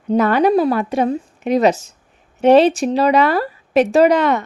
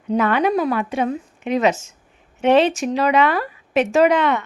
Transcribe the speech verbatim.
నానమ్మ మాత్రం రివర్స్. రే చిన్నోడా పెద్దోడా